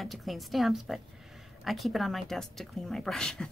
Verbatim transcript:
to clean stamps, but I keep it on my desk to clean my brushes.